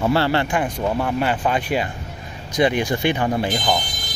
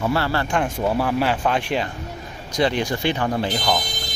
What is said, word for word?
慢慢探索，慢慢发现，这里是非常的美好。